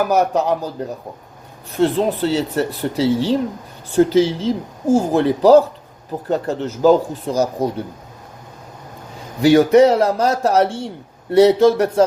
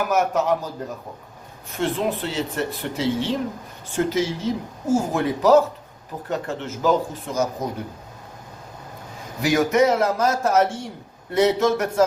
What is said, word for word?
Faisons ce, ce Teilim. Ce Teilim ouvre les portes pour que Akadosh Baruch Hu se rapproche de nous.